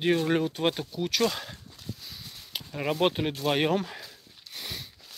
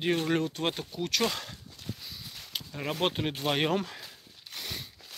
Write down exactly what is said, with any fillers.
Делали вот в эту кучу. Работали вдвоем.